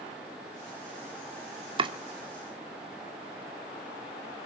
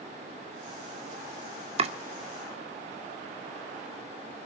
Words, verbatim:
(no speech)